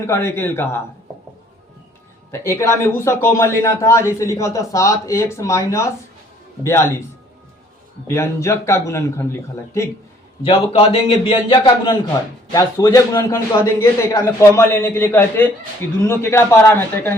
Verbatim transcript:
करे के कहा है। तो एक में वो सब कॉमन लेना था, जैसे लिखा था सात एक्स माइनस बयालीस, व्यंजक का गुणनखंड लिखा है। ठीक, जब कह देंगे व्यंजक का गुणनखंड या सोझे गुणनखंड कह देंगे तो एक में कॉमन लेने के लिए कहते कि दोनों केकरा पारा में, तो